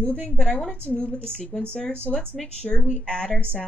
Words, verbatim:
moving, but I want it to move with the sequencer, so let's make sure we add our sound